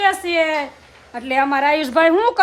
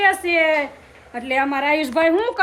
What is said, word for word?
એટલે અમારા આયુષભાઈ શું